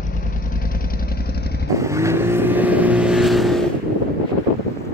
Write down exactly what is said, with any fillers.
(no speech)